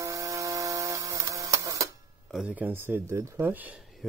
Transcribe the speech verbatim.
As you can see, dead fish.